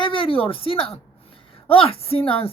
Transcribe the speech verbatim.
veriyor Sinan. Ah Sinan.